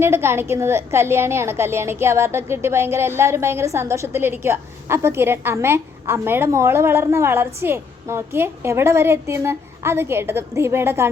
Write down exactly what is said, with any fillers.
പിന്നീട് കാണിക്കുന്നത് കല്യാണിയാണ്. കല്യാണിക്ക് അവാർഡൊക്കെ കിട്ടി ഭയങ്കര എല്ലാവരും ഭയങ്കര സന്തോഷത്തിലിരിക്കുക. അപ്പോൾ കിരൺ, അമ്മേ അമ്മയുടെ മോള് വളർന്ന വളർച്ചയെ നോക്കിയേ എവിടെ വരെ എത്തിയെന്ന്. അത് കേട്ടതും ദീപയുടെ